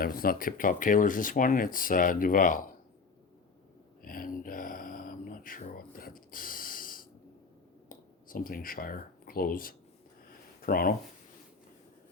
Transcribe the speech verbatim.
It's not Tip Top Tailors this morning, it's uh, Duval. And uh, I'm not sure what that's, something Shire, clothes, Toronto.